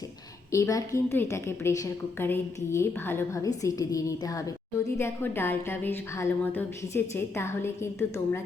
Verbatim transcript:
এবার কিন্তু এটাকে প্রেশার কুকারে দিয়ে ভালোভাবে সিটি দিয়ে নিতে হবে। যদি দেখো ডালটা বেশ ভালো মতো ভিজেছে তাহলে কিন্তু তোমরা